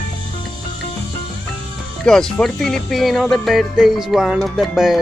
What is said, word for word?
Because for Filipino, the birthday is one of the best